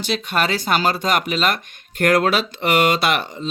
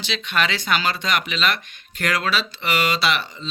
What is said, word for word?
चे खारे सामर्थ्य आपल्याला खेळवडत